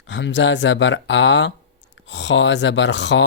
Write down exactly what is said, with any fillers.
همزه زبر آ، خا زبر خا.